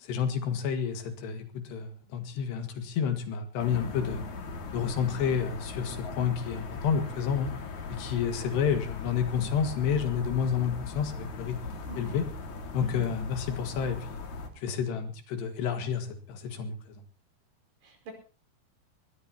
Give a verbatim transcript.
ces gentils conseils et cette écoute attentive et instructive. Hein, tu m'as permis un peu de, de recentrer sur ce point qui est important, le présent, hein, et qui, c'est vrai, j'en ai conscience, mais j'en ai de moins en moins conscience avec le rythme élevé. Donc, euh, merci pour ça, et puis je vais essayer d'un petit peu d'élargir cette perception du présent.